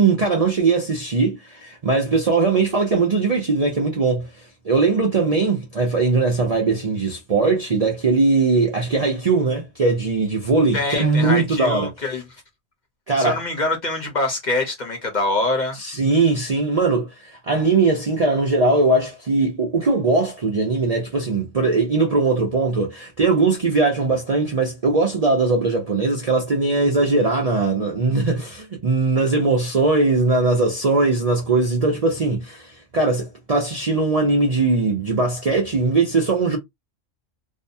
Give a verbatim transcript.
Cara, não cheguei a assistir, mas o pessoal realmente fala que é muito divertido, né? Que é muito bom. Eu lembro também, indo nessa vibe assim de esporte, daquele. Acho que é Haikyuu, né? Que é de, de vôlei, que é Tem, tem muito da hora. Haikyuu, que é- se eu não Cara, me engano, tem um de basquete também que é da hora. sim, sim. Mano, anime, assim, cara, no geral, eu acho que. O, o que eu gosto de anime, né? Tipo assim, por- indo pra um outro ponto, tem alguns que viajam bastante, mas eu gosto da- das obras japonesas que elas tendem a exagerar na, na- nas emoções, na- nas ações, nas coisas. Então, tipo assim, cara, você tá assistindo um anime de, de basquete, em vez de ser só um